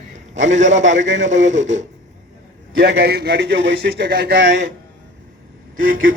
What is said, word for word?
आम्ही जरा बारकाईने बघत होतो त्या गाडीचे वैशिष्ट्य काय काय आहे, ती